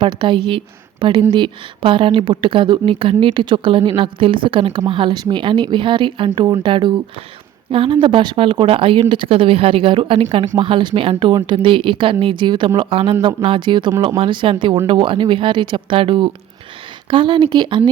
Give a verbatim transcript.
పడతాయి పడింది పారాని బొట్టు కాదు, నీ కన్నీటి చుక్కలని నాకు తెలుసు కనక మహాలక్ష్మి అని విహారీ అంటూ ఉంటాడు. ఆనంద బాష్పాలు కూడా అయ్యుండొచ్చు కదా విహారీ గారు అని కనక మహాలక్ష్మి అంటూ ఉంటుంది. ఇక నీ జీవితంలో ఆనందం, నా జీవితంలో మనశ్శాంతి ఉండవు అని విహారీ చెప్తాడు. కాలానికి అన్ని